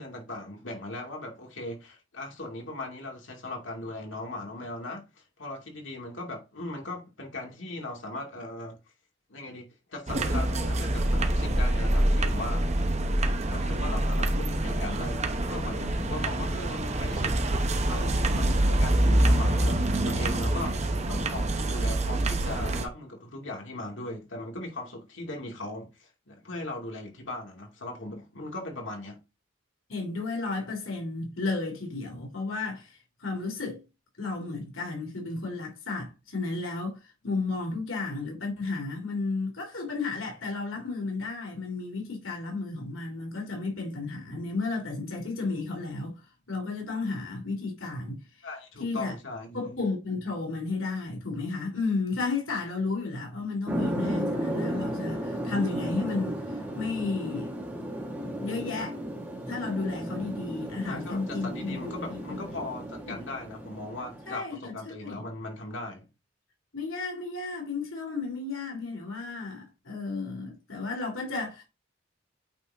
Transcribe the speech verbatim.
เรื่องต่างๆแบ่งมาแล้วว่าแบบโอเคอ่ะส่วนนี้ประมาณนี้เราจะใช้สำหรับการดูแลน้องหมาน้องแมวนะพอเราคิดดีๆมันก็แบบมันก็เป็นการที่เราสามารถเอ่อยังไงดีจัดสรรเวลาของเราทุกสิ่งได้นะครับที่ว่าถือว่าเราสามารถพูดในการไล่เพื่อมันเพื่อมองว่าเรื่องนี้ไปการดูแลตัวเองแล้วก็ต้องพร้อมดูแลพร้อมที่จะรับมือกับทุกๆอย่างที่มาด้วยแต่มันก็มีความสุขที่ได้มีเขาเพื่อให้เราดูแลอยู่ที่บ้านนะสำหรับผมมันก็เป็นประมาณนี้เห็นด้วยร้อยเปอร์เซ็นต์เลยทีเดียวเพราะว่าความรู้สึกเราเหมือนกันคือเป็นคนรักสัตว์ฉะนั้นแล้วมุมมองทุกอย่างหรือปัญหามันก็คือปัญหาแหละแต่เรารับมือมันได้มันมีวิธีการรับมือของมันมันก็จะไม่เป็นปัญหาในเมื่อเราตัดสินใจที่จะมีเขาแล้วเราก็จะต้องหาวิธีการที่จะควบคุมคอนโทรลมันให้ได้ถูกไหมคะอืมค่าใช้จ่ายเรารู้อยู่แล้วว่ามันต้องมีแน่ฉะนั้นแล้วเราจะทำยังไงให้มันไม่เยอะแยะถ้าเราดูแลเขาดีๆอาหารก็จัดสรรดีๆมันก็แบบมันก็พอจัดการได้นะผมมองว่าจากประสบการณ์ตัวเองแล้วมันมันทำได้ไม่ยากไม่ยากพิงเชื่อว่ามันไม่ยากเพียงแต่ว่าเออแต่ว่าเราก็จะ